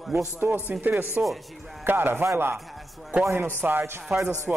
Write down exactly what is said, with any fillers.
Gostou? Se interessou? Cara, vai lá, corre no site, faz a sua